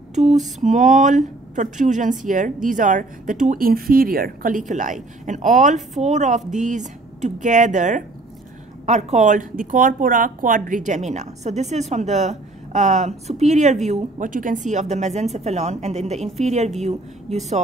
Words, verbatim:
two small protrusions here. These are the two inferior colliculi, and all four of these together are called the corpora quadrigemina. So this is from the uh, superior view what you can see of the mesencephalon, and in the inferior view you saw